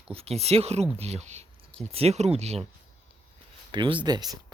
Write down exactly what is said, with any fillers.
В кінці грудня. В кінці грудня. Плюс десять.